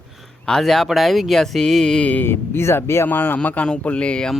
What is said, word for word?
આજે આપણે આવી ગયા છીએ બીજા બે માળના મકાન ઉપર લે